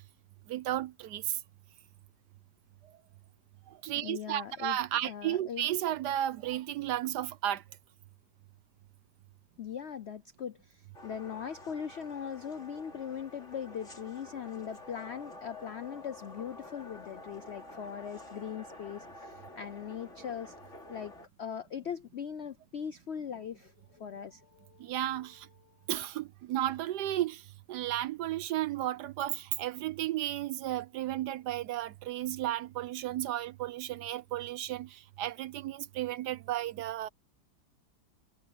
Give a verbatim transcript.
without trees. Trees are Yeah, it, the, I uh, think it trees are the breathing lungs of Earth. Yeah, that's good. The noise pollution also being prevented by the trees, and the plant uh, planet is beautiful with the trees like forest, green space, and nature's like uh, it has been a peaceful life for us. Yeah, not only land pollution, water po- everything is uh, prevented by the trees. Land pollution, soil pollution, air pollution, everything is prevented by the